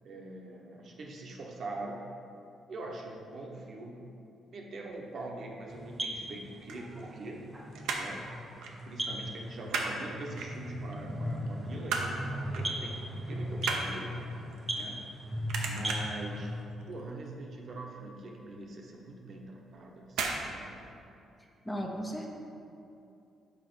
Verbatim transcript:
Eh, acho que eles se esforçaram, eu achei um bom filme, meteram o pau nele, mas eu não entendi bem por quê por quê, né, principalmente que a gente já fala muito desses filmes com a com a com a Mila, eu não entendi por que meteu o pau nele, né, mas, porra, Resident Evil era uma franquia que merecia ser muito bem tratada, assim. Não, com cer